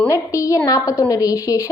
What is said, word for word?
TN நாற்பத்தொன்று ரேஷியேஷன்